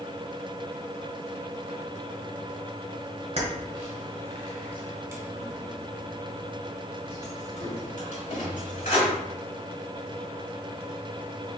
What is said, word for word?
(no speech)